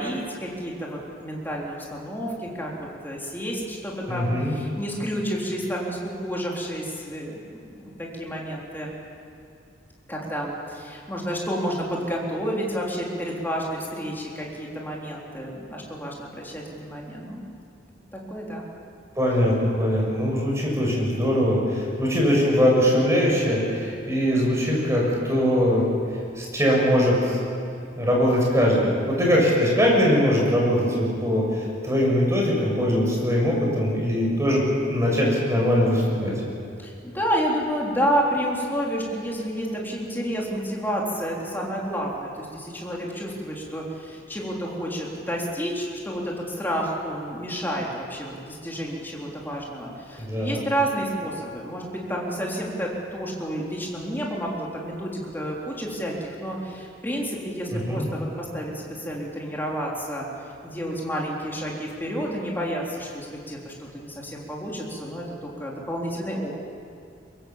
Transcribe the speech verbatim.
какие-то вот ментальные установки, как вот сесть, чтобы там, Мгм. не скрючившись, там, не скукожившись, э, такие моменты, когда можно, что можно подготовить вообще перед важной встречей, какие-то моменты, на что важно обращать внимание. Ну, такое, да. Понятно, понятно. Ну, звучит очень здорово, звучит очень воодушевляюще и звучит как то, с чем может работать каждый. Вот ты как считаешь, каждый может работать вот по твоим методикам, пользоваться своим опытом и тоже начать нормально выступать? Да, я думаю, да, при условии, что если есть вообще интерес, мотивация, это самое главное. То есть если человек чувствует, что чего-то хочет достичь, что вот этот страх, он мешает вообще вот достижению чего-то важного. Есть Да. разные способы. Может быть, там не совсем то, то, что лично мне помогло, там методик э, куча всяких, но в принципе, если просто Мгм. вот поставить себе целью тренироваться, делать маленькие шаги вперед и не бояться, что если где-то что-то не совсем получится, но это только дополнительный опыт.